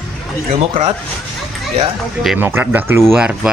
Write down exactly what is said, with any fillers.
Demokrat ya. Demokrat udah keluar, Pak.